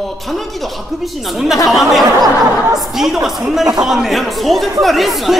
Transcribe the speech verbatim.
たぬきとハクビシンなんてそんな変わんねえよ。スピードがそんなに変わんねえよ。壮絶なレースがね